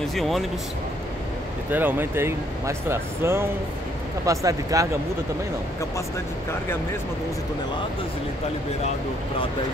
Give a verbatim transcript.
E ônibus, literalmente aí mais tração. Capacidade de carga muda também não? Capacidade de carga é a mesma, doze toneladas, ele está liberado para dez